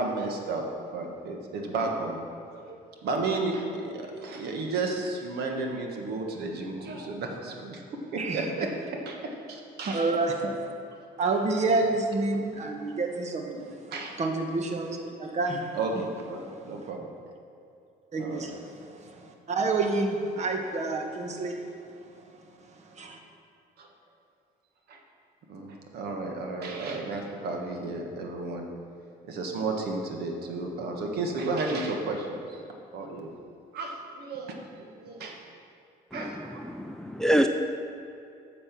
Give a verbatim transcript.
messed up, but it's, it's back on. But I mean, you just reminded me to go to the gym too, so that's good. Alright. I'll be here listening and getting some contributions. Okay? Okay. No problem. Take this. Hi, Oyi. Hi, uh, Kingsley. Mm, alright, alright. Nice to have you here, everyone. It's a small team today, too. Um, so, Kingsley, go ahead with your questions. Yes.